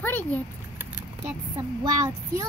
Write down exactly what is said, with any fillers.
putting it, get some wild fuel.